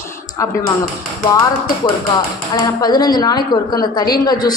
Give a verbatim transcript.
அப்படிம்பாங்க. வாரத்துக்கு ஒருக்கா அல்ல பதினஞ்சு நாளைக்கு ஒருக்கா அந்த தடியங்காய் ஜூஸ்